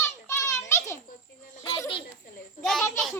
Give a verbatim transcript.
కొత్తిందల అసలు